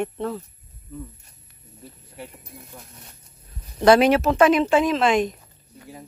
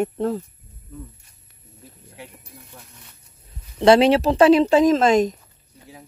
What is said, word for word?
No. Hmm. Dami nyo pong tanim-tanim ay. Sige lang.